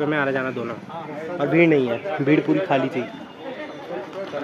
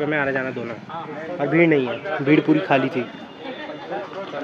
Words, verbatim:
में आना जाना दोनों, और भीड़ नहीं है, भीड़ पूरी खाली थी।